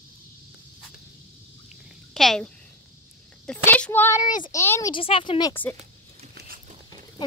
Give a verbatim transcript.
Okay, the fish water is in, we just have to mix it.